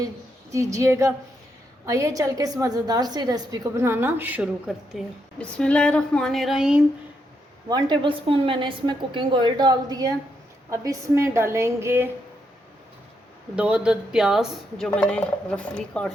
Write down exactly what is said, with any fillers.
कीजिएगा। आइए चल के इस मज़ेदार सी रेसिपी को बनाना शुरू करते हैं। बिस्मिल्लाहिर्रहमानिर्रहीम। वन टेबल स्पून मैंने इसमें कुकिंग ऑयल डाल दिया। अब इसमें डालेंगे दो दो प्याज जो मैंने रफली काट